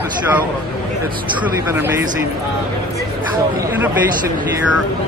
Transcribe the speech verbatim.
the show. It's truly been amazing. The innovation here